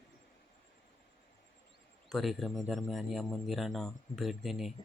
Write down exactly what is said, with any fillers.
परिक्रमेदरम्यान या मंदिरांना भेट देणे